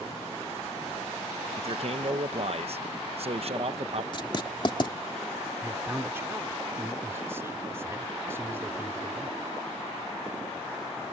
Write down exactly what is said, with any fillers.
There came no replies, so he shut off the power. I have found a child, the mutant said as soon as they came to the door.